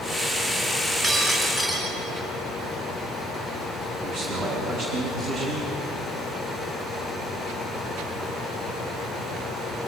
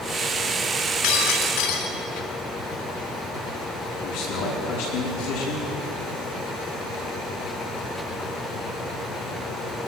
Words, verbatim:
We're still at touch knee position.